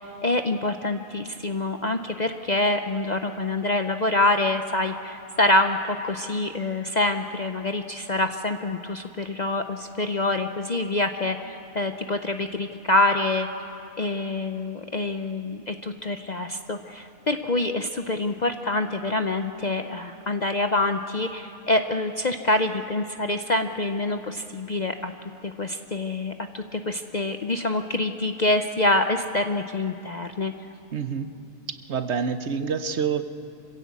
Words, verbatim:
È importantissimo, anche perché un giorno quando andrai a lavorare, sai, sarà un po' così, ehm, sempre, magari ci sarà sempre un tuo superiro superiore e così via che, ehm, ti potrebbe criticare, ehm, e e tutto il resto. Per cui è super importante veramente, ehm, andare avanti e, uhm, cercare di pensare sempre il meno possibile a tutte queste a tutte queste, diciamo, critiche sia esterne che interne. Mh-mh. Va bene, ti ringrazio